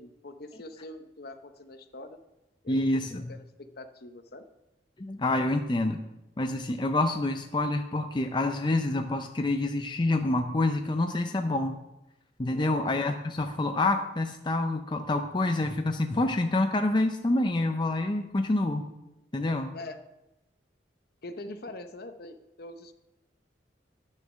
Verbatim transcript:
Porque se eu sei o que vai acontecer na história, eu não Isso. fico criando expectativa, sabe? Ah, eu entendo. Mas assim, eu gosto do spoiler porque às vezes eu posso querer desistir de alguma coisa que eu não sei se é bom. Entendeu? Aí a pessoa falou, ah, acontece tal, tal coisa, aí eu fico assim, poxa, então eu quero ver isso também. Aí eu vou lá e continuo. Entendeu? É, porque tem diferença, né? Tem, tem os